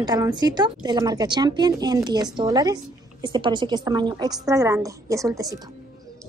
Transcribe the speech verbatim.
Pantaloncito de la marca Champion en diez dólares. Este parece que es tamaño extra grande y es sueltecito.